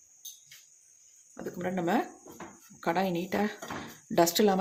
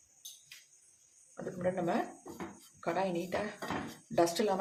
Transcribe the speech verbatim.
அதுக்கு முன்னாடி நம்ம கடாய் நீட்டாக டஸ்ட் இல்லாமல்